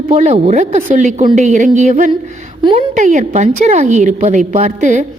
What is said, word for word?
போல உறக்க சொல்லிக் கொண்டே இறங்கியவன் முன் டயர் பஞ்சர் ஆகி இருப்பதை பார்த்து